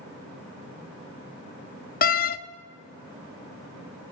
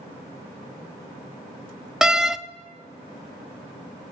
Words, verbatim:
(no speech)